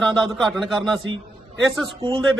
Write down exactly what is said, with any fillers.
ਦਾ ਉਦਘਾਟਨ ਕਰਨਾ ਸੀ। ਇਸ ਸਕੂਲ ਦੇ